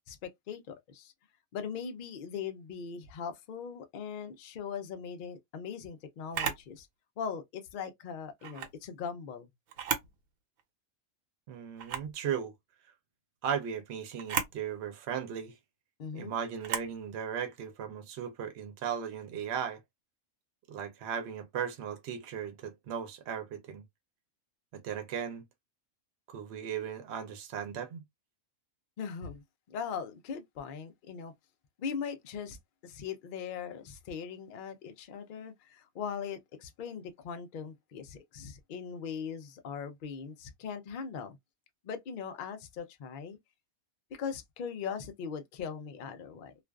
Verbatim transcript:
spectators. But maybe they'd be helpful and show us amazing, amazing technologies. Well, it's like a, you know, it's a gamble. Mm, true. I'd be amazing if they were friendly. Mm-hmm. Imagine learning directly from a super intelligent A I, like having a personal teacher that knows everything. But then again, could we even understand them? Well, good point. You know, we might just sit there staring at each other while it explained the quantum physics in ways our brains can't handle. But you know, I'll still try because curiosity would kill me otherwise.